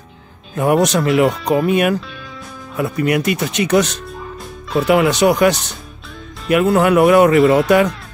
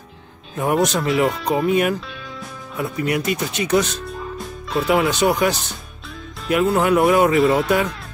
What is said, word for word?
Las babosas me los comían, a los pimientitos chicos, cortaban las hojas y algunos han logrado rebrotar